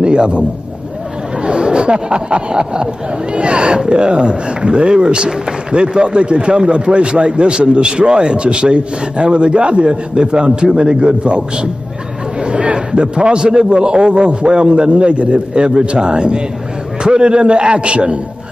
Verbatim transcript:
of them. Yeah, they were. They thought they could come to a place like this and destroy it, you see. And when they got here, they found too many good folks. The positive will overwhelm the negative every time. Put it into action.